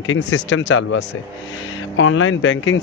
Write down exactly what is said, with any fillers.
Banking system চালু আছে। Online banking